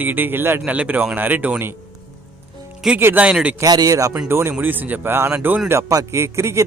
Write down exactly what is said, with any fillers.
எல்லாரும் நல்ல பேர் வாங்கினாரு டோனி. கிரிக்கெட் தான் என்னுடைய கேரியர் அப்படின்னு டோனி முடிவு செஞ்சப்ப, ஆனா டோனியோட அப்பாக்கு கிரிக்கெட்